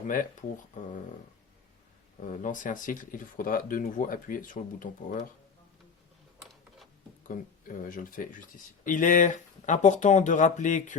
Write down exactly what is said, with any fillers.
Mais pour euh, euh, lancer un cycle, il faudra de nouveau appuyer sur le bouton Power, comme euh, je le fais juste ici. Il est important de rappeler que